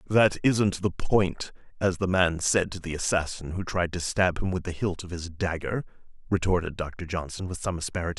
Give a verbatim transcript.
That isn't the point, as the man said to the assassin who tried to stab him with the hilt of his dagger, retorted Doctor Johnson with some asperity.